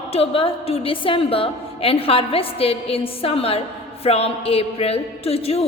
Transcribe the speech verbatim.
October to December and harvested in summer from April to June.